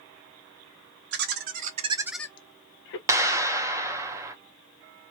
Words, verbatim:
(no speech)